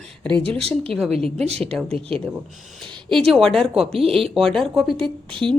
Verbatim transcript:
Resolution কিভাবে লিখবেন সেটাও দেখিয়ে দেব। এই যে অর্ডার কপি, এই অর্ডার কপিতে থিম